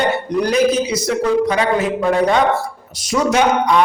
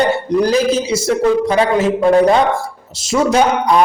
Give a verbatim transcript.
लेकिन इससे कोई फर्क नहीं पड़ेगा। शुद्ध